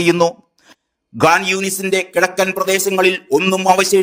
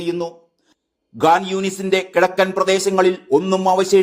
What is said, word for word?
ചെയ്യുന്നു. ഖാൻ യൂനിസിന്റെ കിഴക്കൻ പ്രദേശങ്ങളിൽ ഒന്നും അവശേഷിച്ചു